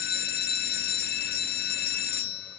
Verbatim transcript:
(no speech)